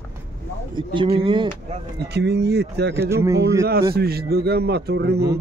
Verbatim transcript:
ikki ming ikki ming yetti aka qo'lda asvij bo'lgan motor remont